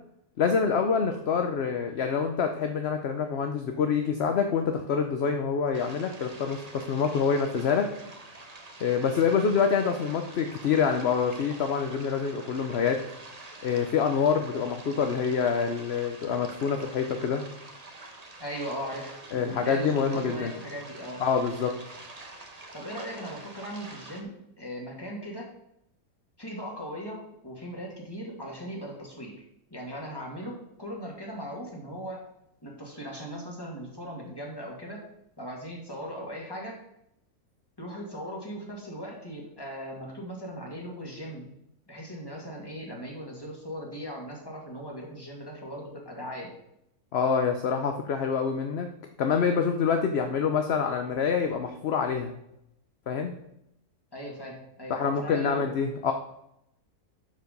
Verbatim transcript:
لازم الاول نختار، يعني لو انت هتحب ان انا اكلم لك مهندس ديكور يجي يساعدك وانت تختار الديزاين وهو يعملك، تختار التصميمات وهو ينفذها لك. بس بقى بشوف دلوقتي يعني تصميمات كتير، يعني بقى في طبعا الجيم لازم يبقى كله مرايات، في انوار بتبقى محطوطه اللي هي اللي بتبقى مدفونه في الحيطه كده. ايوه اه عارف. الحاجات دي مهمه جدا. الحاجات دي اه اه بالظبط. طب ايه رايك، انا بفكر اعمل في الجيم آه، مكان كده فيه اضاءه قويه وفيه مرايات كتير علشان يبقى للتصوير. يعني انا هعمله كورنر كده معروف ان هو للتصوير، عشان الناس مثلا من الفورم الجامده او كده لو عايزين يتصوروا او اي حاجه يروحوا يتصوروا فيه، وفي نفس الوقت يبقى مكتوب مثلا عليه لوجو الجيم، بحيث ان مثلا ايه لما يجوا ينزلوا الصور دي او الناس تعرف ان هم بيروحوا الجيم ده، فبرضه تبقى دعايه. اه هي الصراحه فكره حلوه قوي منك. كمان بقى بشوف دلوقتي بيعملوا مثلا على المرايه يبقى محفور عليها، فاهم؟ ايوه فاهم، ايوه فاحنا ممكن فعلا نعمل يبقى دي اه